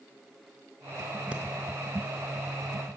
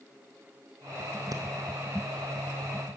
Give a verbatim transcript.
(no speech)